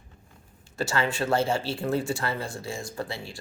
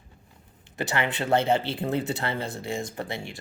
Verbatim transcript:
the time should light up. You can leave the time as it is, but then you just